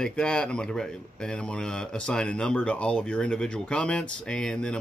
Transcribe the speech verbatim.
Take that, and I'm going to and I'm going to assign a number to all of your individual comments, and then I'm